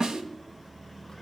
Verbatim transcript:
(no speech)